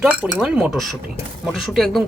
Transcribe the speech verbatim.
পরিমাণ মটরশুঁটি মটরশুঁটি একদম